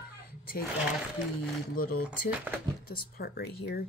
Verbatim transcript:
take off the little tip, this part right here,